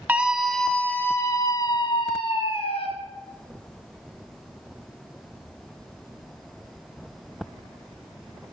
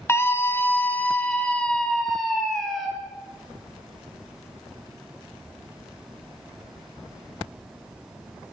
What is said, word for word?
(no speech)